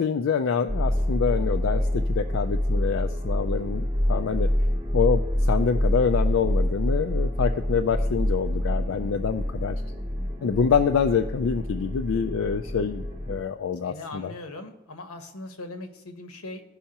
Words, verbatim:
deyince hani aslında hani o dersteki rekabetin veya sınavların falan hani o sandığım kadar önemli olmadığını fark etmeye başlayınca oldu galiba. Hani neden bu kadar, hani bundan neden zevk alayım ki gibi bir, eee, şey, eee, oldu Seni aslında. anlıyorum ama aslında söylemek istediğim şey